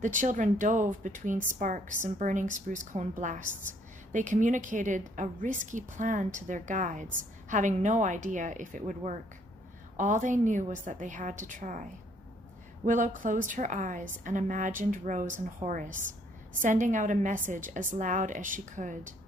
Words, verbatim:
The children dove between sparks and burning spruce cone blasts. They communicated a risky plan to their guides, having no idea if it would work. All they knew was that they had to try. Willow closed her eyes and imagined Rose and Horace, sending out a message as loud as she could.